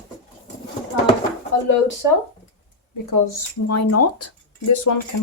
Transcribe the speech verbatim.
uh, a load cell, because why not? This one can